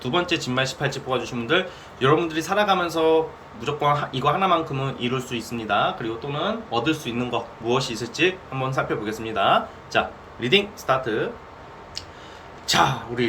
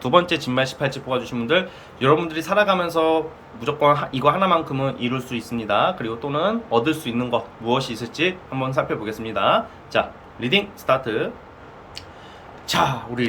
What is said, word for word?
두 번째 진말 십팔 집 뽑아주신 분들, 여러분들이 살아가면서 무조건 이거 하나만큼은 이룰 수 있습니다. 그리고 또는 얻을 수 있는 것 무엇이 있을지 한번 살펴보겠습니다. 자, 리딩 스타트. 자, 우리